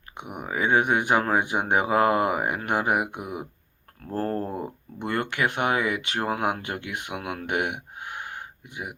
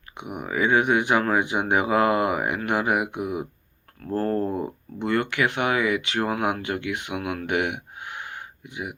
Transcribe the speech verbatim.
그 예를 들자면 이제 내가 옛날에 그 뭐 무역회사에 지원한 적이 있었는데 이제